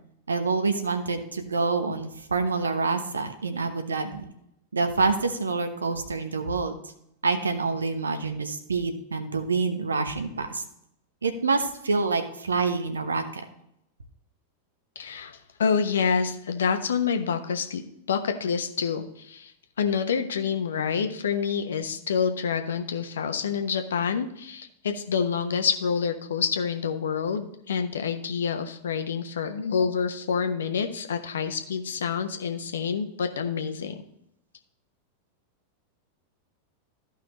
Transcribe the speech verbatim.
I always wanted to go on Formula Rasa in Abu Dhabi, the fastest roller coaster in the world. I can only imagine the speed and the wind rushing past. It must feel like flying in a rocket. Oh, yes, that's on my bucket, bucket list too. Another dream ride for me is still Dragon two thousand in Japan. It's the longest roller coaster in the world, and the idea of riding for over four minutes at high speed sounds insane but amazing.